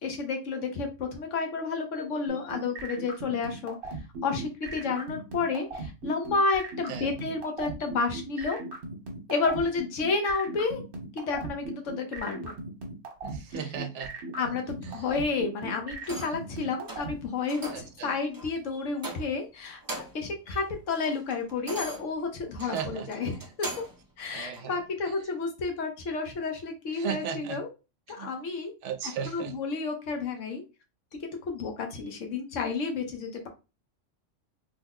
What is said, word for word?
এসে দেখলো, দেখে প্রথমে কয়েকবার ভালো করে বলল, আদর করে যে চলে আসো। অস্বীকৃতি জানানোর পরে লম্বা একটা হ্যাঁ। বেতের মতো একটা বাঁশ নিল। এবার বলল যে, "যে না উঠবি, কিন্তু এখন আমি কিন্তু তোদেরকে মারব।" আমরা তো ভয়ে, মানে আমি একটু চালাক ছিলাম। তো আমি ভয়ে হচ্ছে আচ্ছা। সাইড দিয়ে দৌড়ে উঠে আ এসে খাটের তলায় লুকায়ে পড়ি। আর ও হচ্ছে ধরা পড়ে যায়। হ্যাঁ, হ্যাঁ। বাকিটা হচ্ছে বুঝতেই পারছেন ওর সাথে আসলে কি হয়েছিল। তো আমি আচ্ছা। এখনো বলি ওকে আর ভেঙাই, "তুই কিন্তু খুব বোকা ছিলি। সেদিন চাইলেই বেঁচে যেতে পা"